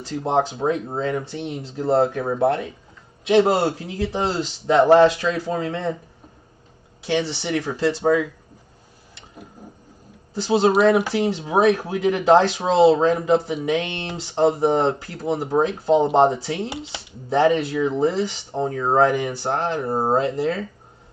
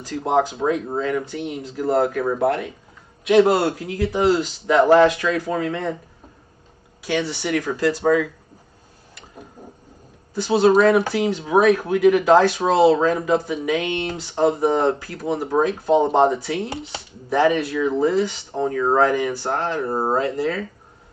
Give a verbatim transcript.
Two-box break, random teams. Good luck, everybody. J-Bo, can you get those that last trade for me, man? Kansas City for Pittsburgh. This was a random teams break. We did a dice roll, randomed up the names of the people in the break, followed by the teams. That is your list on your right-hand side, or right there.